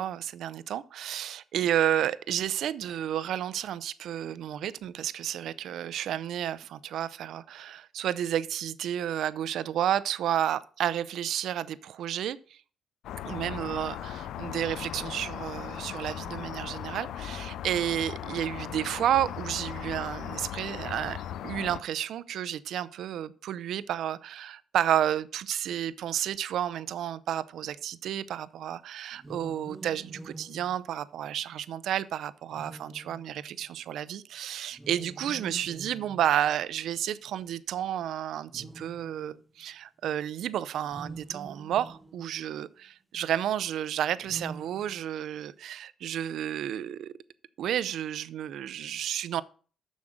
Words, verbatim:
ces derniers temps et heu, j'essaie de ralentir un petit peu mon rythme parce que c'est vrai que je suis amenée à enfin, tu vois, à faire, heu, soit des activités, heu, à gauche, à droite, soit à réfléchir à des projets ou même, heu, des réflexions sur, heu, sur la vie de manière générale et il y a eu des fois où j'ai eu un esprit un eu l'impression que j'étais un peu, heu, polluée par, heu, par, heu, toutes ces pensées, tu vois? En même temps, par rapport aux activités, par rapport à aux tâches du quotidien, par rapport à la charge mentale, par rapport à enfin, tu vois, mes réflexions sur la vie et du coup, je me suis dit: «Bon, bah, je vais essayer de prendre des temps, heu, un petit peu, heu heu, libres, enfin, des temps morts où je je vraiment, je j'arrête le cerveau, je je ouais, je je me je suis dans